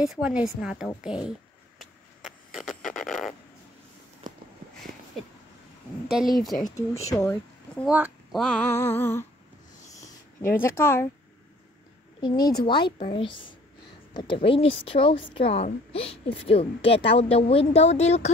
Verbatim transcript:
This one is not okay. It, the leaves are too short. Quack, quack. There's a car. It needs wipers. But the rain is so strong. If you get out the window, they'll come.